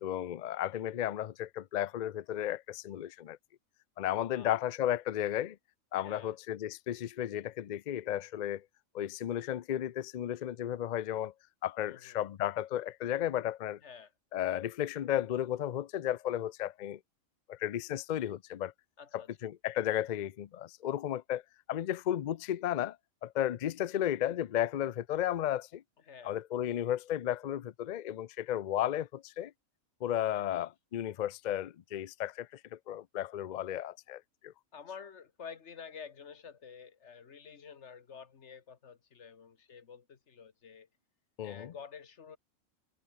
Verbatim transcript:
এবং আল্টিমেটলি আমরা হচ্ছে একটা ব্লাক হোলের ভেতরে একটা সিমুলেশন আরকি। মানে আমাদের হুম। ডাটা সব একটা জায়গায়। আমরা হ্যাঁ। হচ্ছে যে স্পেস হিসেবে যেটাকে দেখি এটা আসলে ওই সিমুলেশন থিওরিতে সিমুলেশন এ যেভাবে হয় যেমন আপনার হুম, হুম। সব ডাটা তো একটা জায়গায় বাট আপনার হ্যাঁ। আ রিফ্লেকশন টা দূরে কোথাও হচ্ছে যার ফলে হচ্ছে আপনি একটা ডিসট্যান্স তৈরি হচ্ছে। বাট আচ্ছা, আচ্ছা। সবকিছু একটা জায়গা থেকেই কিন্তু আছে। ওরকম একটা আমি যে ফুল বুঝছি তা না। বাট তার জিসটা টা ছিল এটা যে ব্লাক হোলের ভেতরে আমরা আছি। হ্যাঁ। আমাদের পুরো ইউনিভার্স টাই ব্লাক হোলের ভেতরে এবং সেটার ওয়ালে হচ্ছে পুরা ইউনিভার্স টার যে স্ট্রাকচার টা সেটা পুরা ব্লাক হোলের ওয়ালে আছে আরকি এরকম কিছু। আমার কয়েকদিন আগে একজনের সাথে অ্যা রিলিজিয়ন আর গড নিয়ে কথা হচ্ছিল এবং সে বলতেছিল যে হুম, অ্যা হুম। গড এর শুরু